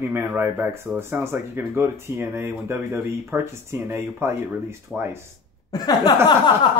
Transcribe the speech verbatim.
Man Ryback. So it sounds like you're gonna go to T N A. When W W E purchased T N A, you'll probably get released twice.